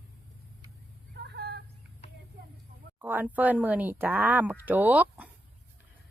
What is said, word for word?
ก่อนเฟิร์นมือนี่จ้าบักโจ๊ก